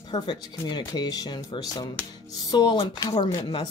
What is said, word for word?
perfect communication for some soul empowerment messages.